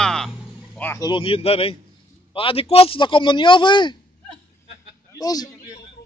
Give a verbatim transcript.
Ah, ah, dat loopt niet in, hè? Ah, die kwart, dat komt nog niet af, hè? Dat is...